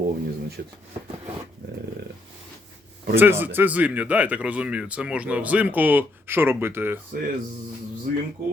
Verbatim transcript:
повні, значить, Це, це зимнє, да, я так розумію? Це можна взимку, що робити? Це взимку.